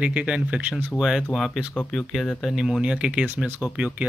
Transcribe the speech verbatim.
तरीके का इन्फेक्शन हुआ है तो वहाँ पे इसका उपयोग किया जाता है। निमोनिया के केस में इसका उपयोग किया